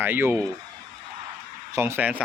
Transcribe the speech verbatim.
ขายอยู่ สองแสน